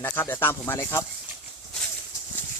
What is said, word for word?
นะครับเดี๋ยวตามผมมาเลยครับ